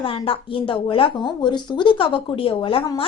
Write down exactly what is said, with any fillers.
வேண்டாம். இந்த உலகம் ஒரு சூது கவக்கூடிய உலகமா